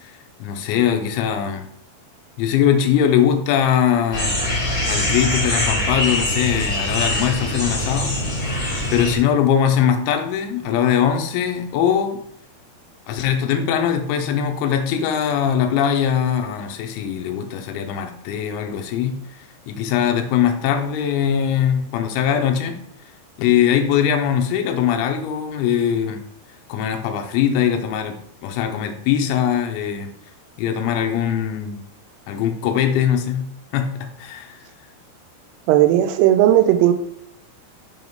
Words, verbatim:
No sé, quizá. Yo sé que a los chiquillos les gusta al Christopher, a Juan Pablo, no sé, a la hora del almuerzo hacer un asado. Pero si no, lo podemos hacer más tarde, a la hora de once o hacer esto temprano y después salimos con las chicas a la playa, a- no sé si les gusta salir a tomar té o algo así. Y quizás después más tarde, cuando se haga de noche, eh, ahí podríamos, no sé, ir a tomar algo, eh, comer unas papas fritas, ir a tomar, o sea, comer pizza, eh, ir a tomar algún, algún copete, no sé. Podría ser, ¿dónde te pinta?